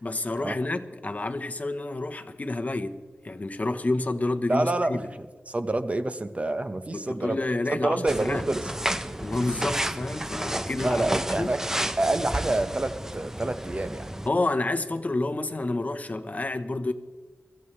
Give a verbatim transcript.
بس هروح اه. هناك ابقى عامل حساب ان انا هروح اكيد هبيت، يعني مش هروح يوم صد رد، دي لا لا لا، مستحيله. صد رد ايه بس؟ انت ما فيش كنت صد بتقول رد، لي صد رحله رد 10 يبقى ساعات تفطر. ما هو بالظبط فاهم، فاكيد لا لا، انت هناك اقل حاجه ثلاث ثلاث ايام يعني. اه انا عايز فتره اللي هو مثلا انا ما اروحش ابقى قاعد برضو